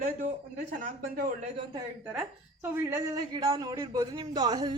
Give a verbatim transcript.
ಒಳ್ಳೇದು ಅಂದರೆ ಚೆನ್ನಾಗಿ ಬಂದರೆ ಒಳ್ಳೇದು ಅಂತ ಹೇಳ್ತಾರೆ. ಸೊ ವೀಳ್ಯದೆಲೆ ಗಿಡ ನೋಡಿರ್ಬೋದು ನಿಮ್ಮದು